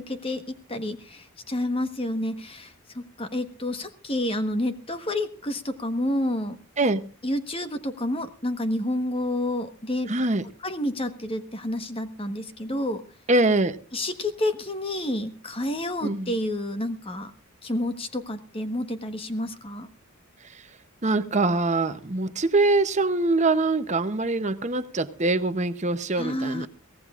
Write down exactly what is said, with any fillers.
けていったりしちゃいますよね。そっか、えっと、さっき、あの、ネットフリックスとかも、ええ。YouTube とかも、なんか日本語ではい。ばっかり見ちゃってるって話だったんですけど、ええ。意識的に変えようってうん。いうなんか気持ちとかって持てたりしますか？なんか、モチベーションがなんかあんまりなくなっちゃって、英語勉強しようみたいな。あ